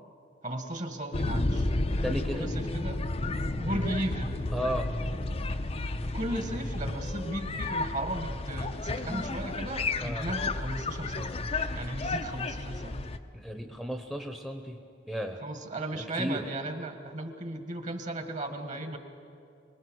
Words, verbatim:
خمستاشر صلي معلش تاني كده صيف كده برج ايفل. اه كل صيف لما الصيف بيجي الحراره تسخن شويه كده بتنزل خمستاشر سم، يعني بتزيد خمستاشر سم. غريب خمستاشر سم يا خمس انا مش فاهم يعني احنا احنا ممكن نديله كام سنه كده عمال ما ايه